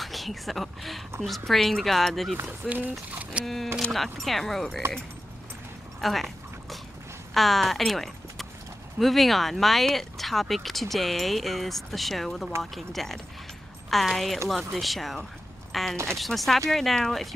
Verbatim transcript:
Okay, so I'm just praying to God that he doesn't mm, knock the camera over. Okay. Uh, anyway, moving on. My topic today is the show The Walking Dead. I love this show, and I just want to stop you right now. If you